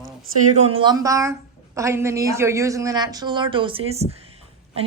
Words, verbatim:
So you're going lumbar, behind the knees, you're using the natural lordosis.